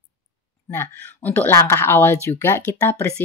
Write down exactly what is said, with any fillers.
Nah, untuk langkah awal juga kita bersihkan